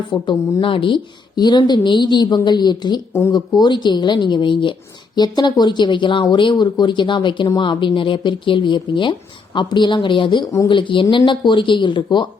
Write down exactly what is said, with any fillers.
Photo முன்னாடி இரண்டு நெய் தீபங்கள் ஏற்றி உங்க கோரிக்கைகளை நீங்க வைங்க. எத்தனை கோரிக்கை வைக்கலாம், ஒரே ஒரு கோரிக்கை தான் வைக்கணுமா அப்படின்னு நிறைய பேர் கேள்வி கேட்பீங்க. அப்படியெல்லாம் கிடையாது. உங்களுக்கு என்னென்ன கோரிக்கைகள் இருக்கோ